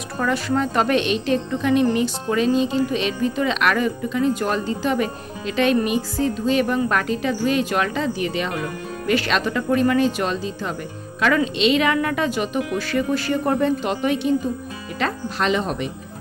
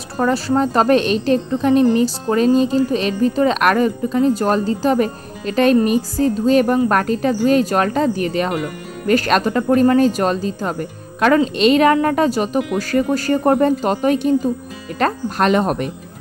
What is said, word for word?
করার সময় তবে এইটা একটুখানি মিক্স করে নিয়ে কিন্তু এর ভিতরে আরও একটুখানি জল দিতে হবে। এটাই মিক্সি ধুয়ে এবং বাটিটা ধুয়ে জলটা দিয়ে দেওয়া হলো। বেশ এতটা পরিমাণে জল দিতে হবে, কারণ এই রান্নাটা যত কষিয়ে কষিয়ে করবেন ততই কিন্তু এটা ভালো হবে।